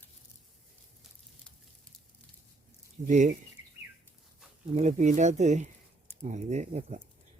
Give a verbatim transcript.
ഇത് നമ്മളിപ്പോൾ ഇതിൻ്റെ അകത്ത് ആ ഇത് വെക്കാം.